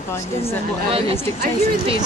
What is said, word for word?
by his, uh, uh, his dictator.